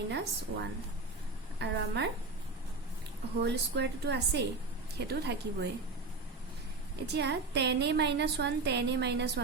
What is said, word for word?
minus one আৰু আমাৰ whole স্কোয়াৰটো আছে হেতু থাকিবই এতিয়া tan a minus one tan a minus one